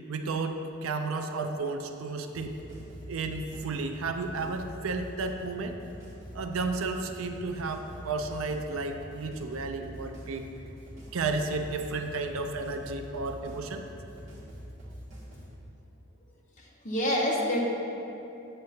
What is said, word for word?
without cameras or phones to stick in fully. Have you ever felt that moment? Uh, themselves seem to have personalized, like each valley or peak carries a different kind of energy or emotion. Yes, that